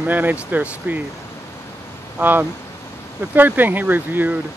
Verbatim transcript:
manage their speed. Um, the third thing he reviewed